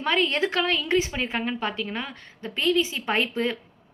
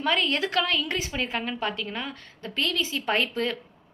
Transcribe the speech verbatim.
இது மாதிரி எதுக்கெல்லாம் இன்க்ரீஸ் பண்ணியிருக்காங்கன்னு பார்த்தீங்கன்னா இந்த பிவிசி பைப்பு